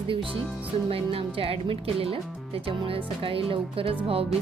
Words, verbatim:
दिवशी सुनबाईंना आमच्या ॲडमिट केलेलं, त्याच्यामुळे सकाळी लवकरच भाऊबीज